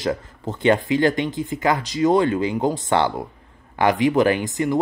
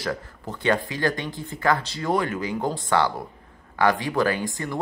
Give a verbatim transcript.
porque a filha tem que ficar de olho em Gonçalo. A víbora insinua